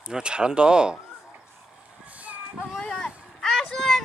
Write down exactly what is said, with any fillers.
누나 잘한다.